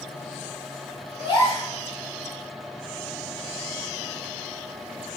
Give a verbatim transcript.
(no speech)